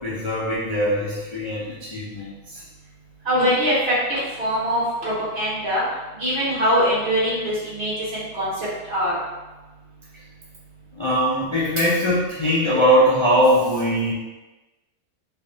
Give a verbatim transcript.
preserving their history and achievements. A very effective form of propaganda, given how enduring these images and concepts are. Um, it makes you think about how we